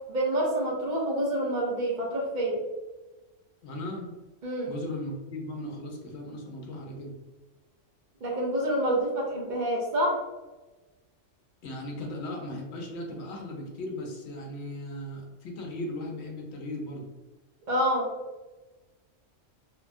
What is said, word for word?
بين مرسى مطروح وجزر المالديف هتروح فين؟ انا امم. جزر المالديف بقى، انا خلاص كفايه مرسى مطروح على كده. لكن جزر المالديف ما تحبهاش صح؟ يعني كده لا ما احبهاش، ليها تبقى احلى بكتير، بس يعني آه، في تغيير، الواحد بيحب التغيير برضه. اه.